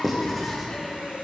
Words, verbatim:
(no speech)